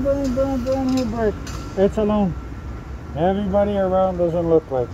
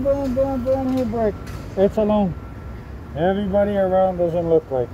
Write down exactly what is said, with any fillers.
Boom, boom, boom, here, break. It's alone. Everybody around doesn't look like